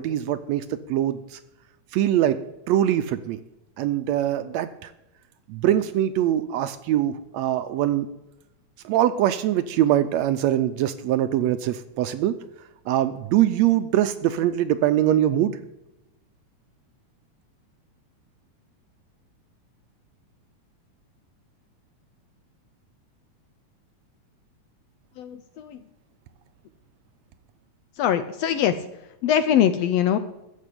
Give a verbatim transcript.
is what makes the clothes feel like truly fit me. And uh, that brings me to ask you uh, one small question which you might answer in just one or two minutes if possible. Um, do you dress differently depending on your mood? Uh, so Sorry. So yes, definitely, you know.